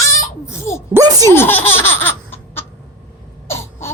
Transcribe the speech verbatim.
বলছি